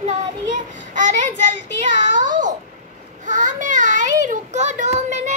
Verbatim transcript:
ला रही है। अरे जल्दी आओ। हाँ मैं आई, रुको दो मिनट।